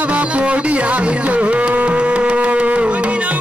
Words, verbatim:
podia